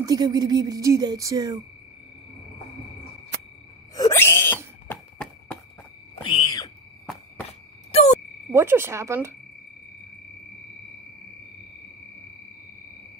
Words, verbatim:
I think I'm gonna be able to do that, so. What just happened?